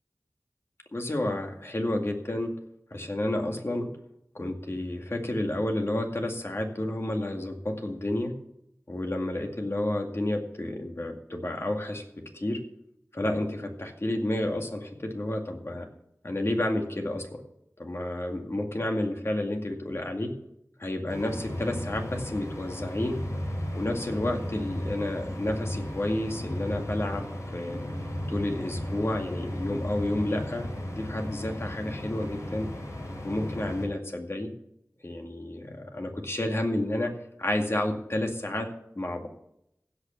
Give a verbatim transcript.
بُصّي، هو حلوة جدًا، عشان أنا أصلًا كنت فاكر الأول اللي هو التلات ساعات دول هُم اللي هيضبّطوا الدنيا، ولمّا لقيت اللي هو الدنيا بت ب بتبقى أوحش بكتير، فلأ أنتِ فتّحتِ لي دماغي أصلًا حتّة اللي هو طَب ما أنا ليه باعمل كده أصلًا؟ طَب ما ممكن أعمل فعلًا اللي أنتِ بتقولي عليه، هيبقى نفس التلات ساعات بس متوزّعين، ونفس الوقت ال أنا نَفَسي كويس، اللي أنا بالعب طول الأسبوع، يعني يوم آه ويوم لأ، دي في حد ذاتها حاجة حلوة جدًا وممكن أعملها تصدّقي؟ يعني أنا كنت شايل هَم إن أنا عايز أقعد تلات ساعات مع بعض.